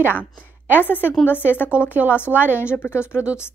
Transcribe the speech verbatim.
Essa segunda cesta, coloquei o laço laranja, porque os produtos